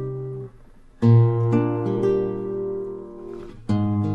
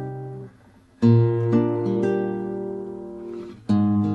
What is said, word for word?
(no speech)